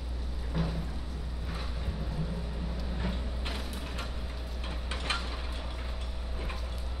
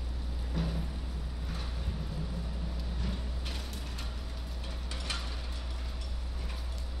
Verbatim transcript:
(no speech)